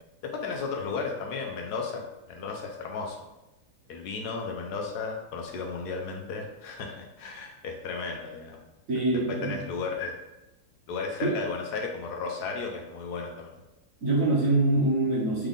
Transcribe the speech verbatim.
Después tenés otros lugares también, Mendoza. Mendoza es hermoso. El vino de Mendoza, conocido mundialmente, es tremendo, digamos. Después Sí, tenés lugares, lugares cerca de yo, Buenos Aires como Rosario, que es muy bueno también. yo conocí un, un mendocino